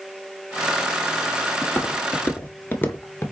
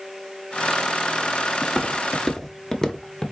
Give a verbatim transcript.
(no speech)